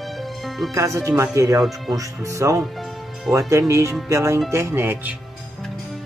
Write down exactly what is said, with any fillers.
em casa de material de construção ou até mesmo pela internet.